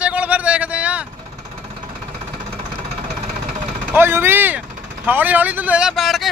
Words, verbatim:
ਬੱਚੇ ਕੋਲ ਫਿਰ ਦੇਖਦੇ ਆ। ਓ ਯੂਵੀ ਹੌਲੀ ਹੌਲੀ ਤੂੰ ਲੈ ਜਾ ਬੈਠ ਕੇ।